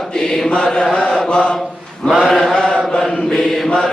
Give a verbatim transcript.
مرحبا مرحبا